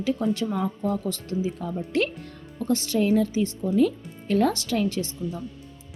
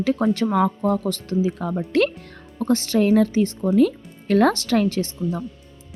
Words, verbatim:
అంటే కొంచెం ఆకు ఆకు వస్తుంది కాబట్టి ఒక స్ట్రైనర్ తీసుకొని ఇలా స్ట్రైన్ చేసుకుందాం.